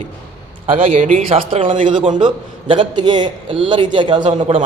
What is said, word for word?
ಹಾಗಾಗಿ ಇಡೀ ಶಾಸ್ತ್ರಗಳನ್ನು ತೆಗೆದುಕೊಂಡು ಜಗತ್ತಿಗೆ ಎಲ್ಲ ರೀತಿಯ ಕೆಲಸವನ್ನು ಕೂಡ